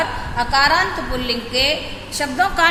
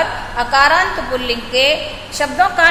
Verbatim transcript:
अकारांत pulling के शब्दों का